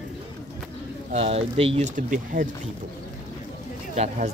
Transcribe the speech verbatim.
Uh, they used to behead people. That has